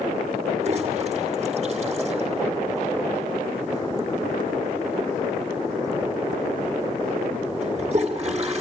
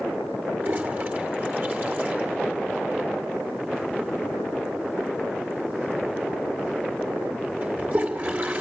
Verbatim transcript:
(no speech)